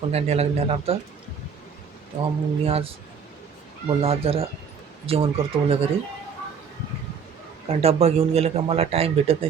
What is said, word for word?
पण काय न्यायला नेणार तेव्हा मग मी आज बोललो आज जरा जेवण करतो बोललं घरी, कारण डब्बा घेऊन गेलं का मला टाईम भेटत नाही